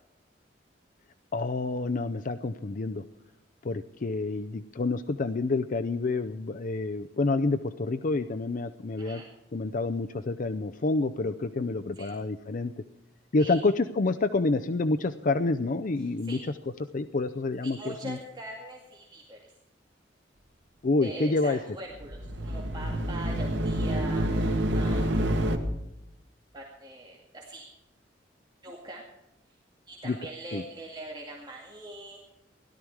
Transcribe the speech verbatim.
Oh, no, me estaba confundiendo, porque conozco también del Caribe, eh, bueno, alguien de Puerto Rico y también me, ha- me había comentado mucho acerca del mofongo, pero creo que me lo preparaba Sí, diferente. Y el sí, sancocho es como esta combinación de muchas carnes, ¿no? Y, y muchas sí, cosas ahí, por eso se llama sí, que es un... muchas carnes y víveres, Uy, ¿qué eh, o lleva sea, ese? tubérculos como papa, yautía, am, pa- eh, así, yuca, y Yuca, también le, sí. le, le agregan maíz,